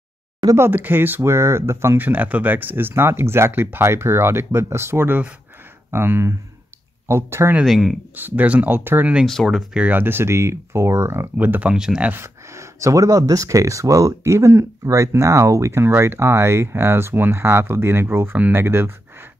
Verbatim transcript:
What about the case where the function f of x is not exactly pi periodic, but a sort of um, alternating, there's an alternating sort of periodicity for uh, with the function f. So what about this case? Well, even right now, we can write I as one half of the integral from negative